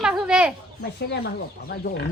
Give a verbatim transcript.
mà hư về mà xe này mà hư mà